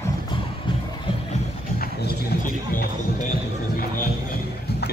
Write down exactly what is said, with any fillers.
Let's kick off for the Panthers will be